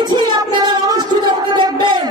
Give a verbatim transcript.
আপনারা অনুষ্ঠিত হতে দেখবেন।